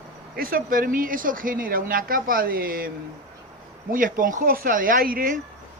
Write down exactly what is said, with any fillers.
Eso, eso genera una capa de, muy esponjosa de aire